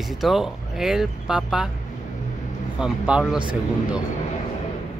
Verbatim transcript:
Visitó el Papa Juan Pablo segundo.